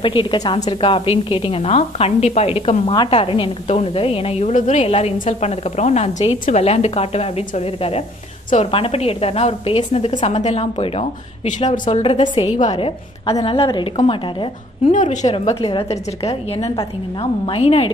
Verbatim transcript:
பெட்டி எடுக்க சான்ஸ் இருக்கா அப்படின்னு கேட்டிங்கன்னா கண்டிப்பாக எடுக்க மாட்டாருன்னு எனக்கு தோணுது. ஏன்னா இவ்வளோ தூரம் எல்லாரும் இன்சல்ட் பண்ணதுக்கப்புறம் நான் ஜெயிச்சு விளையாண்டு காட்டுவேன் அப்படின்னு சொல்லியிருக்காரு. ஸோ ஒரு பணப்பெட்டி எடுத்தாருன்னா அவர் பேசினதுக்கு சம்மந்தம் எல்லாம் போயிடும். யூஸ்வலாக அவர் சொல்கிறத செய்வார், அதனால் அவர் எடுக்க மாட்டார். இன்னொரு விஷயம் ரொம்ப கிளியராக தெரிஞ்சிருக்கு. என்னன்னு பார்த்தீங்கன்னா மைனாக